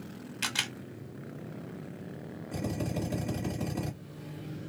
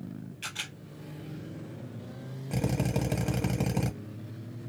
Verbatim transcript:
(no speech)